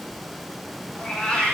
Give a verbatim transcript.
(no speech)